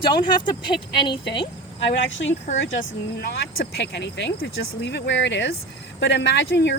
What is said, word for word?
don't have to pick anything. I would actually encourage us not to pick anything, to just leave it where it is. But imagine your